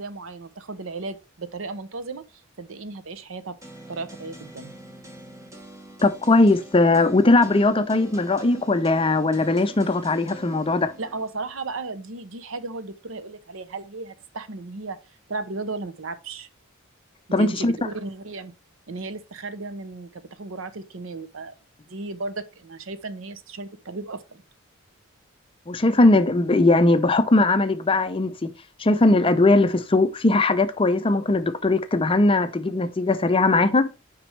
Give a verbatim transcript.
معين وبتاخد العلاج بطريقه منتظمه، صدقيني هتعيش حياتها بطريقه طبيعيه جدا. طب كويس. آه، وتلعب رياضة طيب من رأيك، ولا ولا بلاش نضغط عليها في الموضوع ده؟ لا هو صراحه بقى دي دي حاجه هو الدكتور هيقول لك عليها، هل هي هتستحمل ان هي تلعب رياضه ولا ما تلعبش. طب زي انت انت شايفة بتقولي ان هي ان هي لسه خارجه من كانت بتاخد جرعات الكيماوي، فدي برضك انا شايفه ان هي استشاره الطبيب افضل. وشايفة ان ب- يعني بحكم عملك بقى انت شايفة ان الأدوية اللي في السوق فيها حاجات كويسة ممكن الدكتور يكتبها لنا تجيب نتيجة سريعة معاها؟